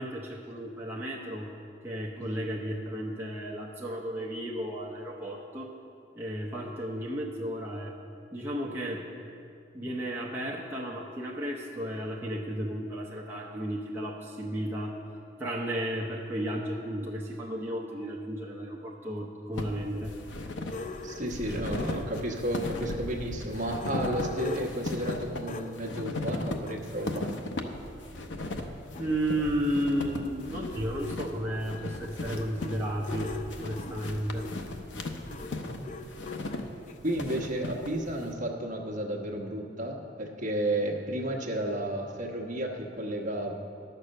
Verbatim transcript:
C'è comunque la metro che collega direttamente la zona dove vivo all'aeroporto, e parte ogni mezz'ora e diciamo che viene aperta la mattina presto e alla fine chiude comunque la sera tardi, quindi ti dà la possibilità, tranne per quei viaggi appunto che si fanno di notte, di raggiungere l'aeroporto comodamente. Sì, sì, no, capisco, capisco benissimo, ma ah, lo stile è considerato come un mezzo urbano o extraurbano? Mm, oddio, non so come possa essere considerati, onestamente. Qui invece a Pisa hanno fatto una cosa davvero brutta, perché prima c'era la ferrovia che collega